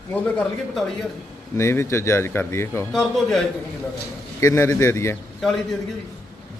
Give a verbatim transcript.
ਮੁੱਲ ਕਰ ਲਈਏ ਪੈਂਤਾਲੀ ਹਜ਼ਾਰ ਜੀ। ਨਹੀਂ ਵਿੱਚ ਜਾਇਜ਼ ਕਰ ਦਈਏ ਕਹੋ। ਕਰ ਦੋ ਜਾਇਜ਼, ਤੁਸੀਂ ਕਿੰਨਾ ਕਰਨਾ? ਕਿੰਨੇ ਦੀ ਦੇ ਦਈਏ? ਚਾਲੀ ਦੇ ਦਈਏ ਜੀ।